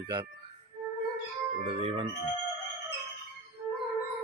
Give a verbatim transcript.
இருக்கார். இவருடைய தேவன்